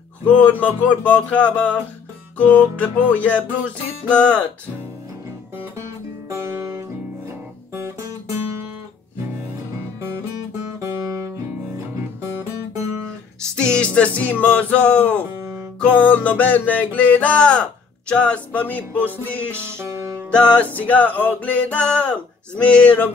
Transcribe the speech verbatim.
Rot Mokot Bautraba, Koklepo je bluzitnat. Stisne si mozov, ko noben ne gleda, čas pa mi pustiš, da si ga ogledam, zmerom